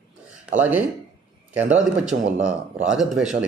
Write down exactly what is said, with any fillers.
అలాగే కేంద్రాధిపత్యం వల్ల రాగద్వేషాలు